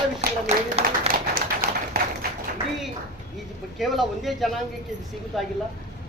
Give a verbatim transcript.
ವಿಷಯಗಳನ್ನು ಹೇಳಿದ್ದೀವಿ. ಇಡೀ ಇದು ಕೇವಲ ಒಂದೇ ಜನಾಂಗಕ್ಕೆ ಇದು ಸೀಮಿತ ಆಗಿಲ್ಲ,